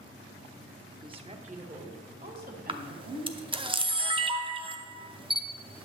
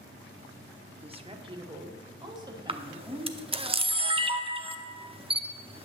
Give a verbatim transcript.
Disreputable also found